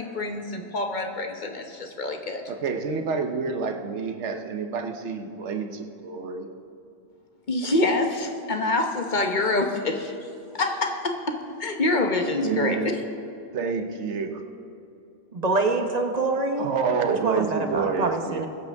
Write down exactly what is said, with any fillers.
brings and Paul Rudd brings, and it's just really good. Okay, is anybody weird like me? Has anybody seen Blades of Glory? Yes, and I also saw Eurovision. Eurovision's great. Thank you. Blades of Glory? Oh, which one is that about? I've probably seen it.